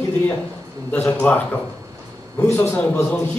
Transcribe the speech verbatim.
идея даже кварков. Ну и, собственно, бозон